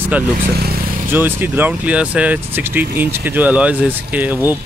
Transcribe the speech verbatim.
इसका लुक्स है। जो इसकी ग्राउंड क्लियरेंस है सिक्सटीन इंच के जो अलॉयज़ है इसके वो